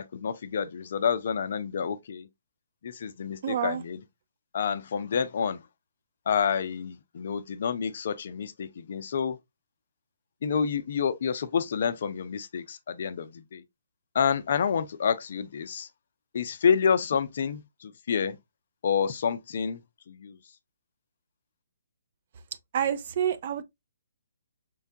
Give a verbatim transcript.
I could not figure out the result. That was when I knew that okay, this is the mistake I Wow. made. And from then on, I you know did not make such a mistake again. So you know you you're you're supposed to learn from your mistakes at the end of the day. And I now want to ask you this: is failure something to fear or something to use? I say I would